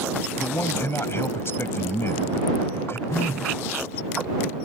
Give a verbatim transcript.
but one cannot help expecting men.